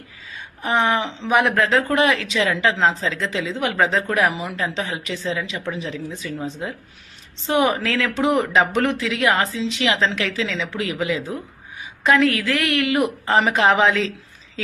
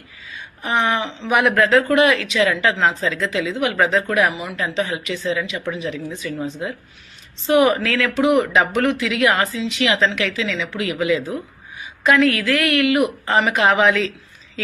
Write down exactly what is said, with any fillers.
వాళ్ళ బ్రదర్ కూడా ఇచ్చారంట, అది నాకు సరిగ్గా తెలియదు. వాళ్ళ బ్రదర్ కూడా అమౌంట్ ఎంతో హెల్ప్ చేశారని చెప్పడం జరిగింది శ్రీనివాస్ గారు. సో నేను ఎప్పుడు డబ్బులు తిరిగి ఆశించి అతనికైతే నేను ఎప్పుడు ఇవ్వలేదు. కానీ ఇదే ఇల్లు ఆమె కావాలి,